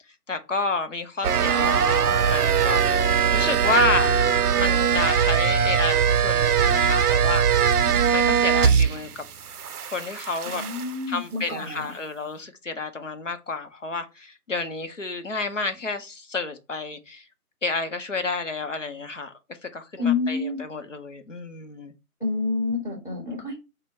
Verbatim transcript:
แต่ก็มีข้อเสีย ก็รู้สึกว่ามันจะใช้เอไอเสียส่วนหนึ่งนะคะ แต่ว่ามันก็เสียดายฝีมือกับคนที่เขาแบบทำเป็นน่ะค่ะ เออ เรารู้สึกเสียดายตรงนั้นมากกว่า เพราะว่าเดี๋ยวนี้คือง่ายมากแค่เซิร์ชไปเอไอก็ช่วยได้แล้ว อะไรอย่างเงี้ยค่ะ เอฟเฟกต์ก็ขึ้นอืมาเต็มไปม หมดเลย อืม อืม อืม ๆ ก็